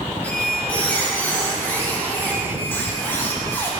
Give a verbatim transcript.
(no speech)